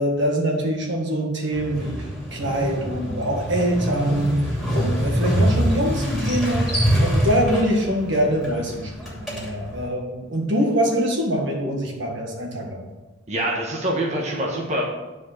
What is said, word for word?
Da sind natürlich schon so Themen Kleidung, auch Eltern und vielleicht auch schon Kunstthemen. Und da würde ich schon gerne Mäuschen spielen. Und du, was würdest du machen, wenn du unsichtbar wärst, einen Tag lang? Ja, das ist auf jeden Fall schon mal super